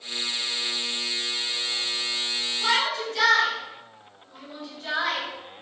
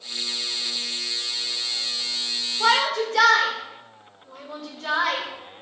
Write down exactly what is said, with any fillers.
Why won't you die? Why won't you die?